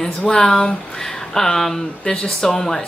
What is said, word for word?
as well. Um, there's just so much